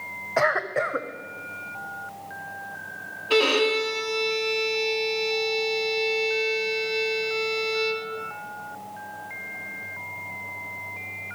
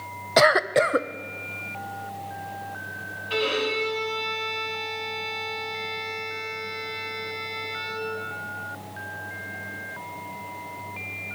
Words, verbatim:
(no speech)